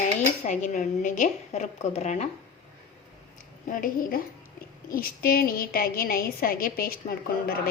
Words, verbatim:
ನೈಸಾಗಿ ನುಣ್ಣಗೆ ರುಬ್ಕೊಬರೋಣ. ನೋಡಿ, ಈಗ ಇಷ್ಟೇ ನೀಟಾಗಿ ನೈಸಾಗಿ ಪೇಸ್ಟ್ ಮಾಡ್ಕೊಂಡು ಬರಬೇಕು.